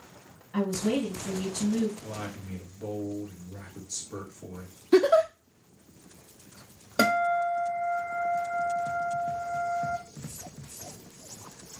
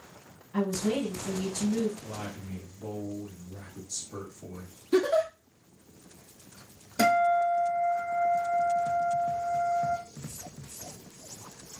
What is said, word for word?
I was waiting for you to move. Life made a bold and rapid spurt forward.